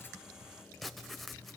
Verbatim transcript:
(no speech)